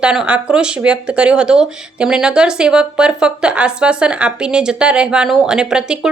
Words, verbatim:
પોતાનો આક્રોશ વ્યક્ત કર્યો હતો। તેમણે નગર સેવક પર ફક્ત આશ્વાસન આપીને જતા રહેવાનો અને પ્રતિકૂળ